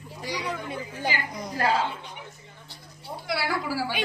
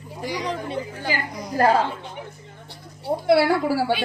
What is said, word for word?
வேணா கொடுங்க.